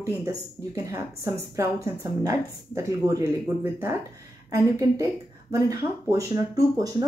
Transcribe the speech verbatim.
This, you can have some sprouts and some nuts that will go really good with that. And you can take one and a half portion or two portion of